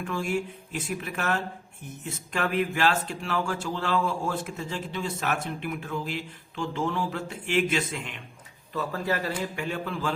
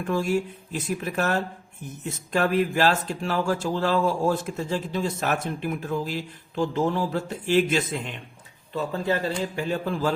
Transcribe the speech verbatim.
होगी। इसी प्रकार इसका भी व्यास कितना होगा, चौदह होगा, और इसकी त्रिज्या कितनी होगी, सात सेंटीमीटर होगी। तो दोनों वृत्त एक जैसे हैं। तो अपन क्या करेंगे, पहले अपन वर्ग